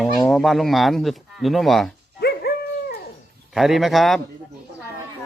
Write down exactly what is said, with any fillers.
อ๋อบ้านลุงหมานอยู่นู่นบ่ขายดีไหมครับ